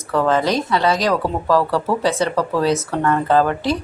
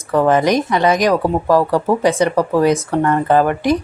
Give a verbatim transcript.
వేసుకోవాలి. అలాగే ఒక ముప్పావు కప్పు పెసరపప్పు వేసుకున్నాను కాబట్టి